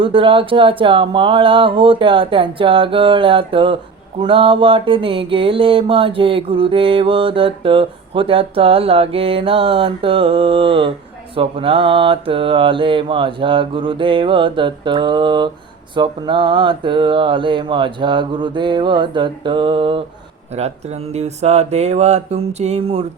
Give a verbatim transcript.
रुद्राक्षाच्या माळा होत्या त्यांच्या गळ्यात, कुणा वाटेने गेले माझे गुरुदेव दत्त, हो त्याचा लागेना अंत, स्वप्नात आले माझ्या गुरुदेव दत्त, स्वप्नात आले माझ्या गुरुदेव दत्त. रात्रंदिवसा देवा तुमची मूर्ती